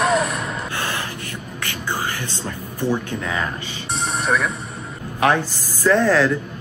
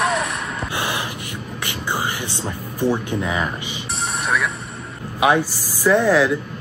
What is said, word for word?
You can kiss my forking ass. Say it again? I said